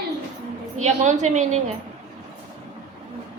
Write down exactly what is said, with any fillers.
या कौन से मीनिंग है?